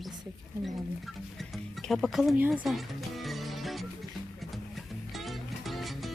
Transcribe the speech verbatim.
Gel bakalım Yazan.